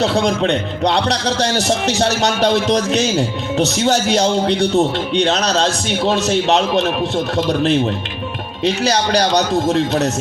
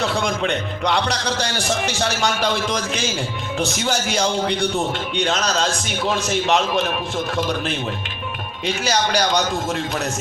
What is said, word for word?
તો ખબર પડે તો આપણા કરતા એને શક્તિશાળી માનતા હોય તો જ કહી ને તો શિવાજી આવું કીધું હતું એ રાણા રાજસિંહ કોણ છે એ બાળકોને પૂછો તો ખબર નહીં હોય એટલે આપણે આ વાતો કરવી પડે છે।